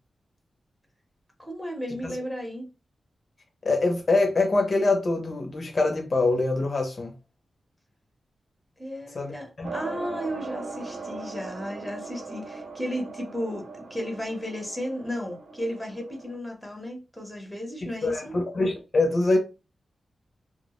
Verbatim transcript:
Como é mesmo? Me Tipo assim, lembra aí. É, é, é com aquele ator do, dos Cara de Pau, Leandro Hassum, É, sabe? é- ah, eu já assisti, já, já assisti. Que ele, tipo, que ele vai envelhecendo. Não, que ele vai repetindo o Natal, né? Todas as vezes, não é Isso, é, esse? toda vez- é, todas